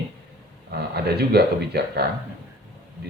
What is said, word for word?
uh, ada juga kebijakan di